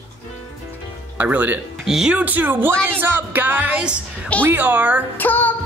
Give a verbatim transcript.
I really did. YouTube, what, what is up, guys? We are Top